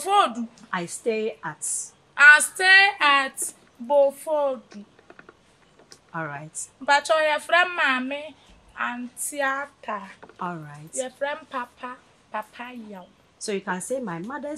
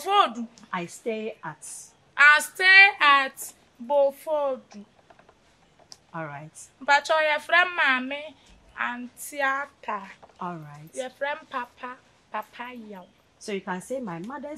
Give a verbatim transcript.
Beaufort. I stay at. I stay at Beaufort. All right. But your friend mommy and theater. All right. Your friend papa, papa young. So you can say my mother's